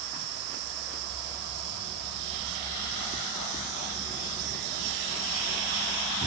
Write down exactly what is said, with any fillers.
(no speech)